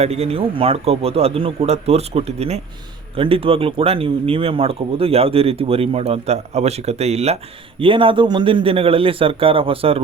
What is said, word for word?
ಅಡುಗೆ ನೀವು ಮಾಡ್ಕೋಬೋದು, ಅದನ್ನು ಕೂಡ ತೋರಿಸ್ಕೊಟ್ಟಿದ್ದೀನಿ. ಖಂಡಿತವಾಗ್ಲೂ ಕೂಡ ನೀವು ನೀವೇ ಮಾಡ್ಕೋಬೋದು, ಯಾವುದೇ ರೀತಿ ವರಿ ಮಾಡುವಂಥ ಅವಶ್ಯಕತೆ ಇಲ್ಲ. ಏನಾದರೂ ಮುಂದಿನ ದಿನಗಳಲ್ಲಿ ಸರ್ಕಾರ ಹೊಸ